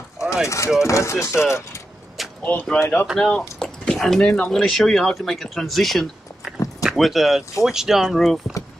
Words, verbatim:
Alright, so I got this uh, all dried up now, and then I'm going to show you how to make a transition with a torch down roof